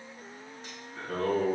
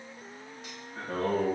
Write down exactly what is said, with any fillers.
Hello.